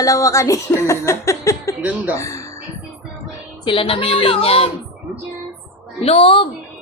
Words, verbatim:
Dalawa kanina. Ganda. Sila namili niyan. Loob!